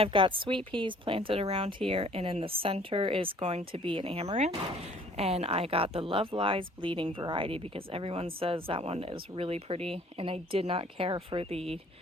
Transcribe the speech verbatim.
I've got sweet peas planted around here, and in the center is going to be an amaranth. And I got the Love Lies Bleeding variety because everyone says that one is really pretty, and I did not care for the